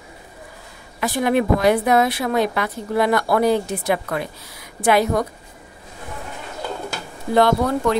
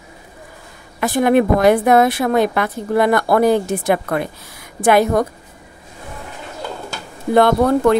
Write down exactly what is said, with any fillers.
আসলে আমি ভয়েস দেওয়ার সময় পাখিগুলো না অনেক ডিস্টার্ব করে। যাই হোক, লবণ পরি